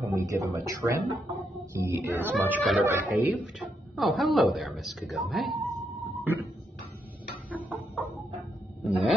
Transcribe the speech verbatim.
When we give him a trim, he is much better behaved. Oh, hello there, Miss Kagome. Yeah.